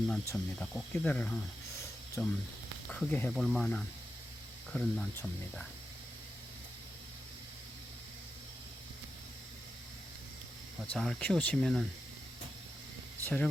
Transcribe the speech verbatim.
난초입니다. 꽃기들을 좀 크게 해볼 만한 그런 난초입니다. 잘 키우시면은 체력